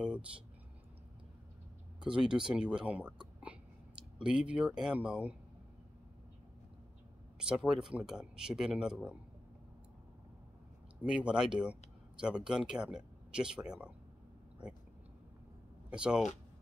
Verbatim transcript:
Because we do send you with homework. Leave your ammo separated from the gun. Should be in another room. Me, what I do is have a gun cabinet just for ammo, right? And so